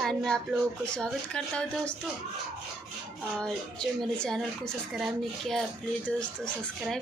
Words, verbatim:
आज मैं आप लोगों को स्वागत करता हूँ दोस्तों। और जो मेरे चैनल को सब्सक्राइब नहीं किया प्लीज़ दोस्तों सब्सक्राइब